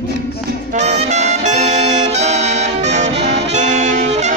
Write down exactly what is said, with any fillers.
(no speech)